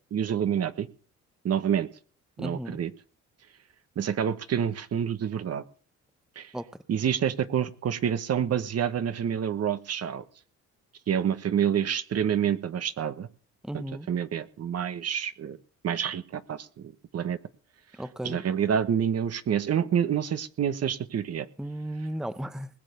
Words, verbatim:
e os Illuminati, novamente, não Uhum. acredito, mas acaba por ter um fundo de verdade. Ok. Existe esta cons- conspiração baseada na família Rothschild, que é uma família extremamente abastada, portanto, a Uhum. família mais, eh, mais rica à face do, do planeta, Ok. mas na realidade ninguém os conhece. Eu não, conhe- não sei se conheces esta teoria. Hum, Não.